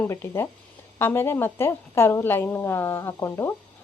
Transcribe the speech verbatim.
ಬಿಟ್ಟಿದೆ. ಆಮೇಲೆ ಮತ್ತೆ ಕರ್ವ್ ಲೈನ್ ಹಾಕ್ಕೊಂಡು